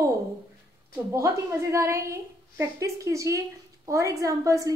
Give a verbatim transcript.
तो बहुत ही मजेदार है ये, प्रैक्टिस कीजिए और एग्जाम्पल्स